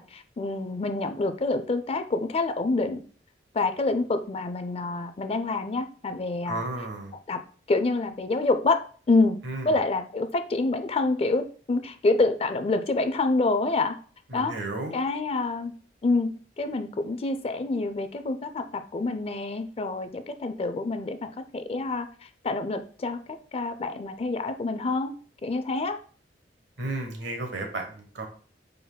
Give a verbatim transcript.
Ừm, mình nhận được cái lượng tương tác cũng khá là ổn định. Và cái lĩnh vực mà mình, ờ, mình đang làm nha, là về, à, À. học tập, kiểu như là, về giáo dục á. Ừm, với Ừm. lại là, kiểu, phát triển bản thân, kiểu, ưm, kiểu, tự tạo động lực cho bản thân đồ ấy ạ. Mình Đó, hiểu. cái, a, ừm, cái mình cũng chia sẻ nhiều về cái phương pháp học tập của mình nè, rồi những cái thành tựu của mình để mà có thể, a, tạo động lực cho các, a, bạn mà theo dõi của mình hơn, kiểu như thế á. Ừm, nghe có vẻ bạn có